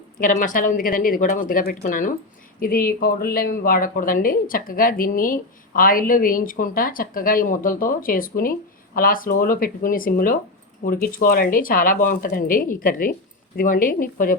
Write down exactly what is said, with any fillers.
గరం మసాలా ఉంది కదండి, ఇది కూడా ముద్దగా పెట్టుకున్నాను. ఇది పౌడర్లు ఏమి వాడకూడదండి. చక్కగా దీన్ని ఆయిల్లో వేయించుకుంటా చక్కగా ఈ ముద్దలతో చేసుకుని అలా స్లోలో పెట్టుకుని సిమ్లో ఉడికించుకోవాలండి. చాలా బాగుంటుందండి ఈ కర్రీ. ఇదిగోండి